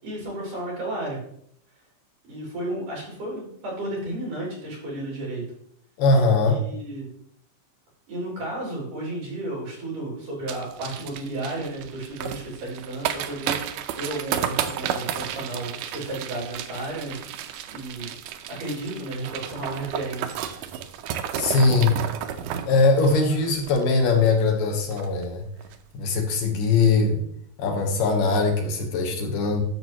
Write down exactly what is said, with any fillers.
e sou profissional naquela área. E foi um, acho que foi um fator determinante ter escolhido direito. Aham. E, e no caso, hoje em dia eu estudo sobre a parte imobiliária, né? Estou estudando, especializando, para poder ter algum profissional especializado nessa área, né? E acredito, né, que é uma referência. Sim. É, eu vejo isso também na minha graduação, né? Você conseguir avançar na área que você está estudando.